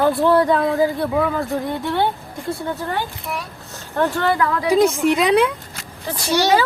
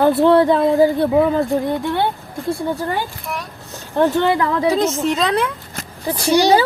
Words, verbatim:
সময়টা আমাদেরকে বড় মাছ ধরিয়ে দেবে, ঠিক আছে না চোরাই? এখন চোরাই আমাদেরকে সিরানে তো ছিঁড়ে